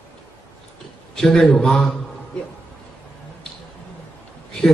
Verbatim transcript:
现在有吗？有。现